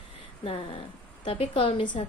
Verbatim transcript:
Nah, tapi kalau misalkan